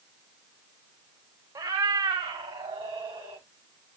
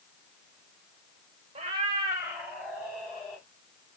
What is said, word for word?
(no speech)